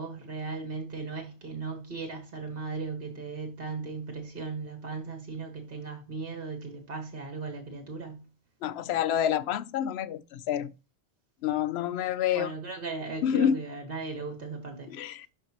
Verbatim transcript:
vos realmente no es que no quieras ser madre o que te dé tanta impresión la panza, sino que tengas miedo de que le pase algo a la criatura. No, o sea, lo de la panza no me gusta, cero. No, no me veo. Bueno, creo que, creo que a nadie le gusta esa parte.